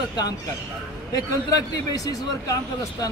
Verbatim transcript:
काम करतात. हे कंत्राटी बेसिसवर काम करत असताना